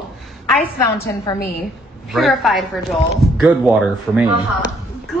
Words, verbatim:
Ice fountain for me. Purified right. for Joel. Good water for me. Uh-huh.